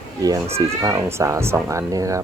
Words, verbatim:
เอียงสี่สิบห้าองศาสองอันนี้ครับ